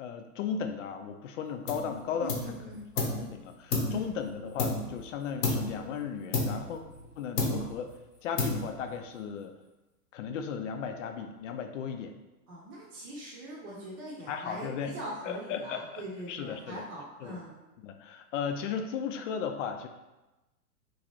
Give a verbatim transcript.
呃中等的啊，我不说那种高档的，高档的它可能就中等了。中等的的话，就相当于是两万日元，然后呢，折合加币的话，大概是可能就是两百加币，两百多一点。哦，那其实我觉得也还好，对不对？比较合理了。对对是的，对，是的，还好，是的，嗯。是的。呃，其实租车的话，其